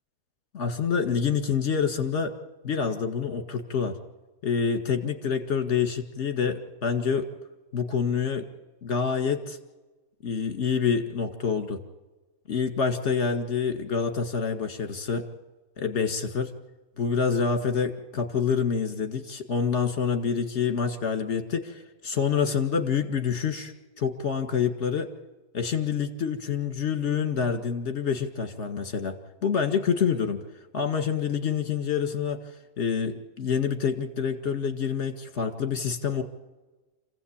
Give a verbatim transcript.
Aslında ligin ikinci yarısında biraz da bunu oturttular. Ee, teknik direktör değişikliği de bence bu konuya gayet iyi, iyi bir nokta oldu. İlk başta geldi Galatasaray başarısı e, beş sıfır. Bu biraz rehavete kapılır mıyız dedik. Ondan sonra bir iki maç galibiyeti. Sonrasında büyük bir düşüş, çok puan kayıpları. E şimdi ligde üçüncülüğün derdinde bir Beşiktaş var mesela. Bu bence kötü bir durum. Ama şimdi ligin ikinci yarısına e, yeni bir teknik direktörle girmek, farklı bir sistem